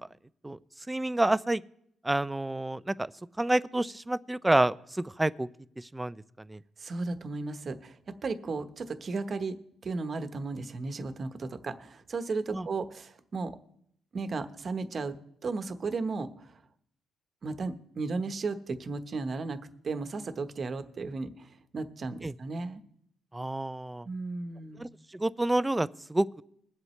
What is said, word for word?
か、えっと、睡眠が浅い、あの、なんか、そう考え事をしてしまっているから、すぐ早く起きてしまうんですかね？そうだと思います。やっぱりこう、ちょっと気がかりっていうのもあると思うんですよね、仕事のこととか。そうするとあ、こう、もう目が覚めちゃうと、もうそこでもう、また二度寝しようっていう気持ちにはならなくって、もうさっさと起きてやろうっていう風になっちゃうんですええ。よね。ああ。うーん。なると仕事の量がすごく